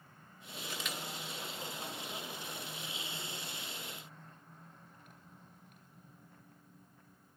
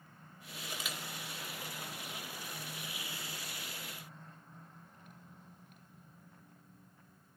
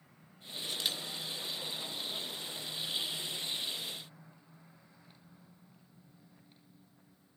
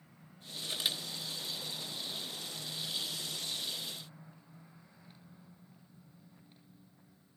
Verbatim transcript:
(no speech)